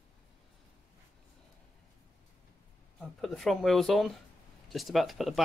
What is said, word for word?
I'll put the front wheels on, just about to put the back